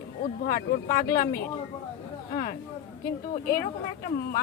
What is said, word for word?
উদ্ভট, ওর পাগলামি। হ্যাঁ, কিন্তু এরকম একটা